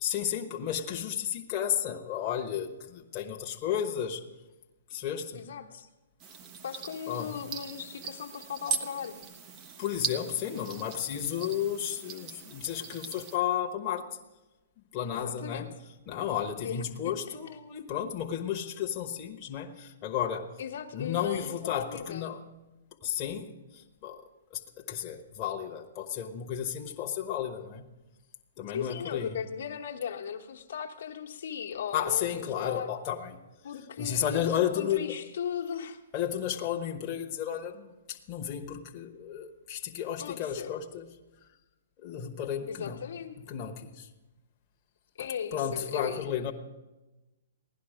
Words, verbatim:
Sim, sim, mas que justificasse. Olha, que tem outras coisas. Percebeste? Exato. Faz como oh. uma, uma justificação para faltar ao trabalho. Por exemplo, sim, não, não é preciso dizer que foste para, para Marte, pela NASA, não é? Não, olha, estive indisposto e pronto, uma coisa, uma justificação simples, não é? Agora, exato, não ir votar porque não... Sim, quer dizer, válida. Pode ser uma coisa simples, pode ser válida, não é? Também sim, não é sim, por aí. Não, eu quero dizer, não é dizer, olha, não fui votar porque adormeci. Ou, ah, sim, claro, ou, está bem. Porque isso, olha, olha, tu no, olha tu na escola, no emprego, e dizer, olha, não vim porque estique, ao esticar as costas, reparei-me que não, que não quis. É isso, Pronto, é vá, Carolina.